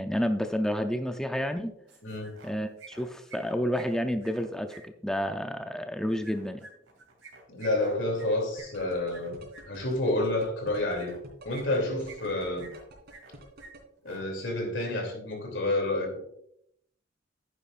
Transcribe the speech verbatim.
يعني انا بس لو هديك نصيحه يعني مم. آه، شوف اول واحد يعني الديفلز ادفوكيت ده روش جدا يعني. لا لو كده خلاص، آه، هشوفه واقول لك رايي عليه، وانت هشوف سيفن تاني عشان ممكن تغير رايك.